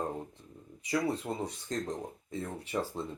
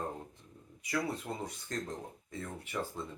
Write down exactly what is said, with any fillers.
от чомусь воно ж схибило, його вчасно не